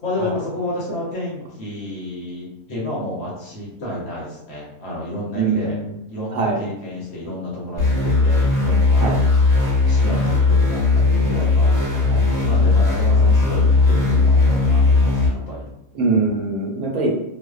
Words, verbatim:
まあでもやっぱそこは私の天気っていうのはもう間違いないですね。あの、いろんな意味で、うん。いろんなはい。経験して、いろんな友達ができて、いろんなはい。視野を持つことができるぐらいは、なんで、まあ、中村さんすごいっていうふうには思いますね、やっぱり。うん。やっぱり